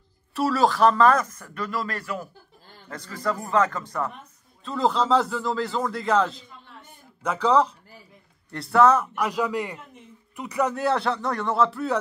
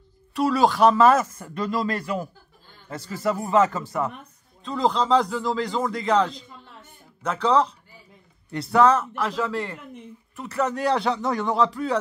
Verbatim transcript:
tout le Hamas de nos maisons. Est-ce que ça vous va comme ça? Tout le Hamas de nos maisons, on le dégage. D'accord? Et ça, à jamais. Toute l'année, à jamais. Non, il n'y en aura plus.